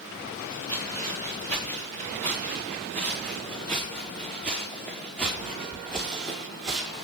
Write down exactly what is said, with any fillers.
(no speech)